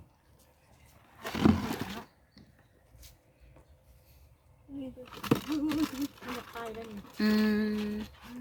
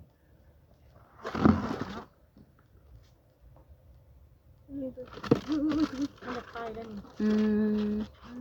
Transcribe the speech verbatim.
นี่ตัวมันตายแล้วนี่อืม